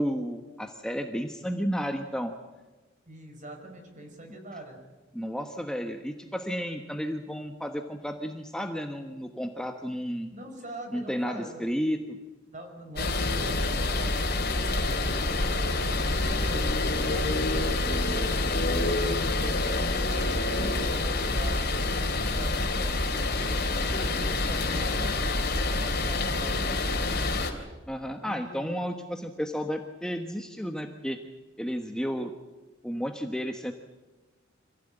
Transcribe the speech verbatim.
o- a série é bem sanguinária, então. E exatamente, bem sanguinária. Nossa, velho. E tipo assim, quando eles vão fazer o contrato, eles não sabem, né? No, no contrato não, Não sabe, não não tem nada fala. escrito. Não, não tem escrito exatamente. Eles têm que fazer o contrato e eles realmente têm que colocar exatamente o que eles estão pensando na, na animação. Aham. Ah, então, tipo assim, o pessoal deve ter desistido, né? Porque eles viu um monte deles sendo